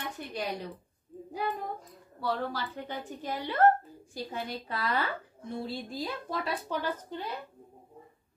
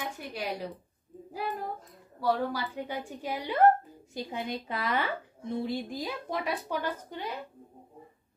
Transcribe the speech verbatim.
কাছে গেল, জানো বড় মাঠের কাছে গেল, সেখানে কাক নুড়ি দিয়ে পটাশ পটাশ করে